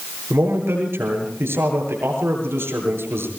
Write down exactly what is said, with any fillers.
The moment that he turned, he saw that the author of the disturbance was